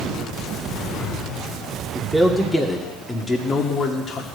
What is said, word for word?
He failed to get it and did no more than touch